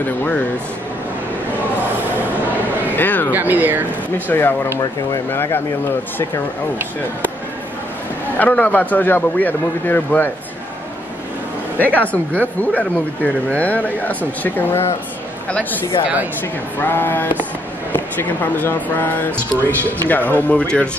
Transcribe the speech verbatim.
than words. Damn. You got me there. Let me show y'all what I'm working with, man. I got me a little chicken. Oh shit. I don't know if I told y'all, but we at the movie theater, but they got some good food at the movie theater, man. They got some chicken wraps. I like the She got like chicken fries, chicken parmesan fries. Inspiration. We got a whole movie theater.